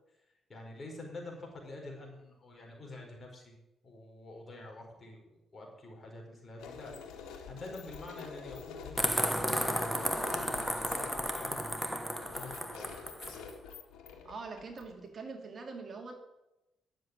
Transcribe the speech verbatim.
يعني ليس الندم فقط لأجل أن يعني أزعج نفسي وأضيع وقتي وأبكي وحاجات مثل هذه، لا، الندم بالمعنى أنني أكون اه لكن انت مش بتتكلم في الندم اللي هو